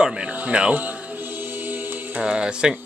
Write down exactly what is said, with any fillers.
Charmander. No. Uh, I think